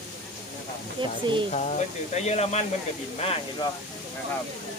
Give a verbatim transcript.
เอฟซีมันถือแต่เยอรมันมันกระบินมากเห็นป่ะนะครับ